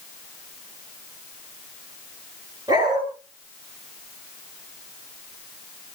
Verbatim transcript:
(no speech)